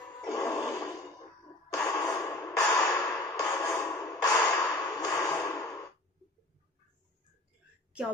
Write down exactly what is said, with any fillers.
क्या